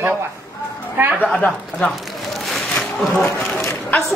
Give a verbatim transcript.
Ada, ada, ada.